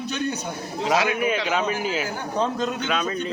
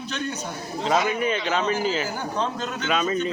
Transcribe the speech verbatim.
ग्रामीण नहीं है, ग्रामीण नहीं है, ग्रामीण नहीं